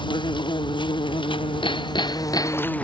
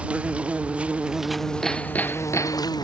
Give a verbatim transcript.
(no speech)